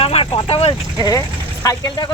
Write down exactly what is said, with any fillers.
আমার কথা বলছে সাইকেলটা